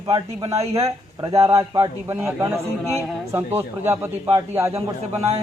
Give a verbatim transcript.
party बनाई है, प्रजा राज पार्टी बनी है कर्ण सिंह की, संतोष प्रजापति पार्टी आजमगढ़ से बनाए